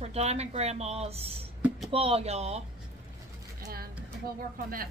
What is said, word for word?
for Diamond Grandma's ball, y'all. And we'll work on that